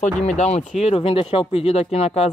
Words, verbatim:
de me dar um tiro, vim deixar o pedido aqui na casa